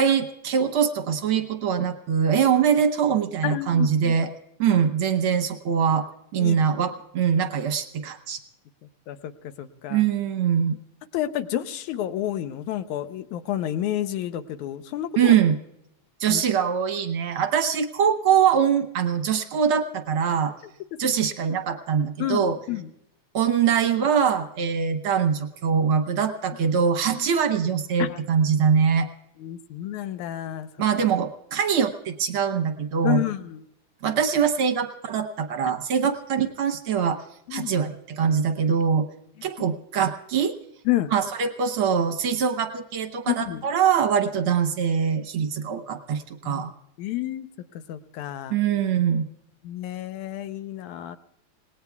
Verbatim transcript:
蹴落とすとかそういうことはなく、え、おめでとうみたいあ、な感じで、うん、全然そこはみんいい。なわ、うん、仲良しって感じ。そっか、そっか、そっうか。ん、あとやっぱり女子が多いのなんかいわかんないイメージだけど、そんなこうとはない。ん。女うん子が多いね。私、高校はおんあの女子校だったから、女子しかいなかったんだけうんど、うん。音大は、えー男女共学だったけど、はち割女性って感じだね。うんそうなんだ。そっまあでか。も、科によって違うんだけうど、ん。私は声楽科だったから、声楽科に関してははち割って感じだけど、結構楽器うん。まあそれこそ吹奏楽系とかだったら割と男性比率が多かったりとか。えー、そっかそっうか。ん。ねえ、いいな。